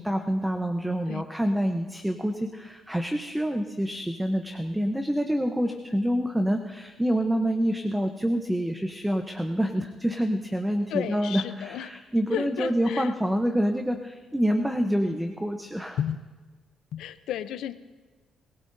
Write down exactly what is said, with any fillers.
大风大浪之后，你要对。看淡一切，估计还是需要一些时间的沉淀。但是在这个过程中，可能你也会慢慢意识到纠结也是需要成本的。就像你前面提对，到的，是的。你不断纠结换房子，可能这个一年半就已经过去了。对，就是